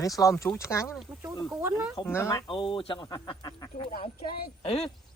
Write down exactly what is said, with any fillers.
Này slom chú ngắn. Chú cuốn á. Không mà ô chẳng. Chú đảo chết. Ừ.